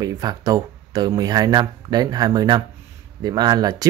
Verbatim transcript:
bị phạt tù từ mười hai năm đến hai mươi năm. Điểm A là chiếm